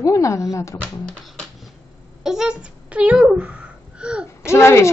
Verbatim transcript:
Другую надо, на другую. Человечек.